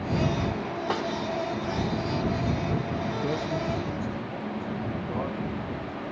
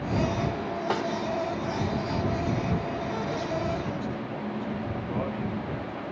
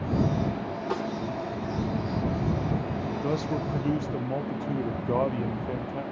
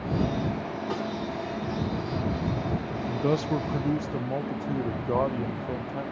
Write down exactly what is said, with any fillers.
Thus were produced a multitude of gaudy and grotesque